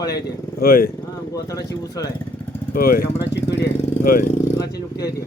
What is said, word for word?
फळे होय. गोताडाची उसळ आहे. होय. जांभळाची कडी आहे. होय. चिखलाची नुकती आहे.